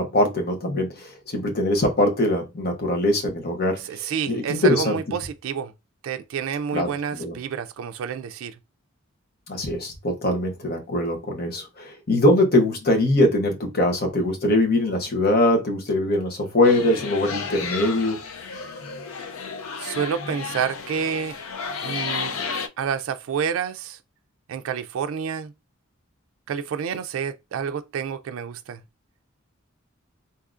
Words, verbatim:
parte, ¿no? También siempre tener esa parte de la naturaleza en el hogar. S sí, Qué qué es algo muy interesante. positivo. Te tiene muy Claro, sin buenas duda. vibras, como suelen decir. Así es, totalmente de acuerdo con eso. ¿Y dónde te gustaría tener tu casa? ¿Te gustaría vivir en la ciudad? ¿Te gustaría vivir en las afueras, un lugar intermedio? Suelo pensar que, mm, a las afueras, en California California, no sé, algo tengo que me gusta.